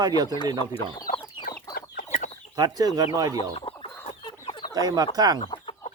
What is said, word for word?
น้อยเดียวเท่านี้น้องพี่น้องคัดเชิงกันน้อยเดียวไก่หมักข้าง